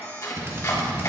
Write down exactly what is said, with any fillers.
(no speech)